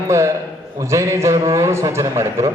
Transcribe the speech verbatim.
ಉಜ್ಜಯಿನಿ ಜವರು ಸೂಚನೆ ಮಾಡಿದ್ರು.